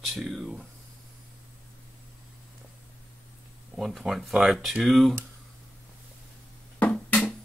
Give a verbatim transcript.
to one point five two.